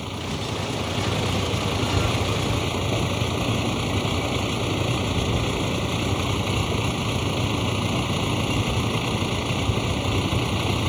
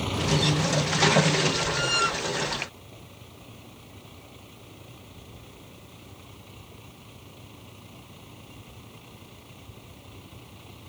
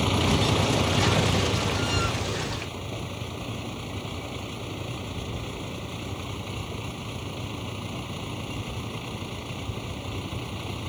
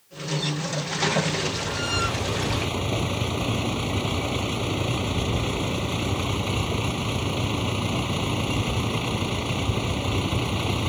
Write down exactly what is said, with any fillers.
(no speech)